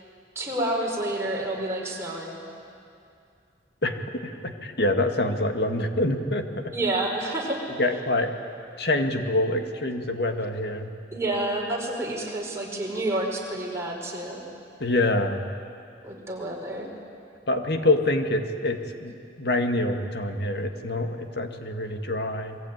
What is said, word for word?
two hours later, it'll be like snowing. Yeah, that sounds like London. Yeah. You get quite changeable extremes of weather here. Yeah, that's what the East Coast like too. New York's pretty bad too. Yeah. With the weather. But people think it's it's rainy all the time here. It's not. It's actually really dry.